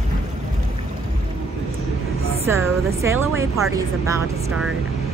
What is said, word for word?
So the sail away party is about to start.